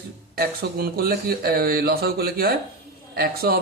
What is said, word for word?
একশো গুণ করলে কি লসাগু করলে কি হয়, একশো